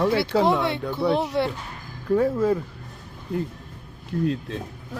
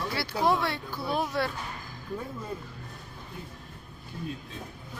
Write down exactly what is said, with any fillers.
Квітковий клевер і квіти.